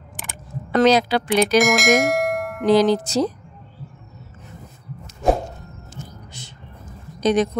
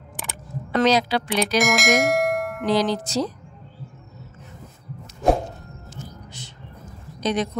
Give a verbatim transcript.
আমি একটা প্লেটের মধ্যে নিয়ে নিচ্ছি। এই দেখুন